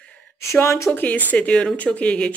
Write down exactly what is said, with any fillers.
Şu an çok iyi hissediyorum. Çok iyi geçiyor.